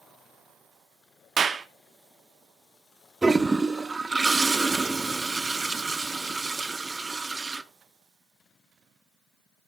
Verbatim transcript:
(no speech)